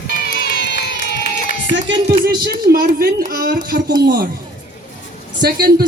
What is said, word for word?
Second position, Marvin R. Kharkongor. Second position.